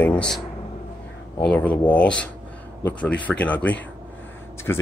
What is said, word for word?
things all over the walls look really freaking ugly. It's because